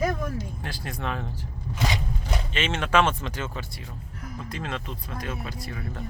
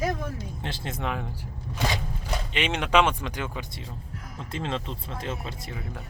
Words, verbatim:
Де вони? Я ж не знаю, Надя. Я именно там отсмотрел квартиру. Вот именно тут смотрел квартиру, ребят.